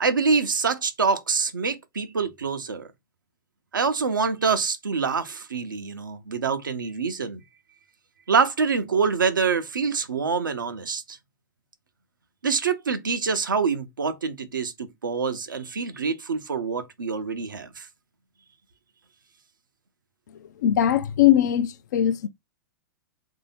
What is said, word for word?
I believe such talks make people closer. I also want us to laugh freely, you know, without any reason. Laughter in cold weather feels warm and honest. This trip will teach us how important it is to pause and feel grateful for what we already have. That image feels